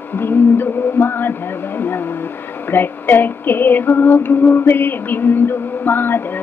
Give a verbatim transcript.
ಬಿಂದು ಮಾಧವನ ಘಟ್ಟಕ್ಕೆ ಹೋಗುವೆ ಬಿಂದು ಮಾಧವ